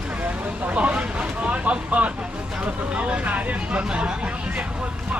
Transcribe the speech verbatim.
ป๊อปคอร์นป๊อปคอร์นเอาขาเนี่ยมันไหนฮะ